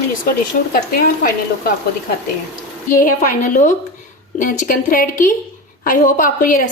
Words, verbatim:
इसको dish out करते हैं और फाइनल लुक आपको दिखाते हैं। ये है फाइनल लुक चिकन थ्रेड की। आई होप आपको ये